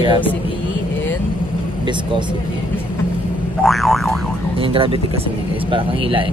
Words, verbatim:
Velocity and viscosity. Yung gravity kasi guys, parang kang hilain.